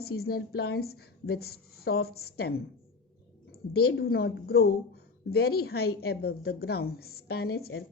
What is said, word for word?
seasonal plants with soft stem. They do not grow very high above the ground. Spinach